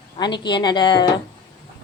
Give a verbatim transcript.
அன்றைக்கி என்னோடய